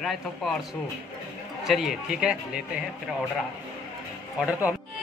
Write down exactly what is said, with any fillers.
थोपा और सूप। चलिए ठीक है, लेते हैं फिर ऑर्डर ऑर्डर तो हम